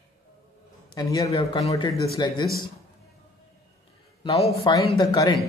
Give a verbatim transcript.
and here we have converted this like this. Now find the current